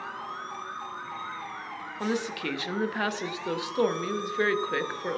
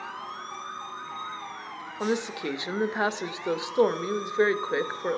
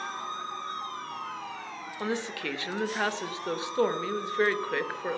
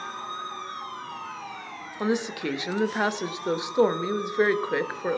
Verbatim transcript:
On this occasion, the passage, though stormy, was very quick, for